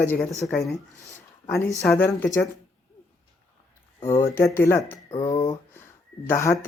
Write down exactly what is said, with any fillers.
काळजी घ्या, तसं काही नाही. आणि साधारण त्याच्यात त्या तेलात दहा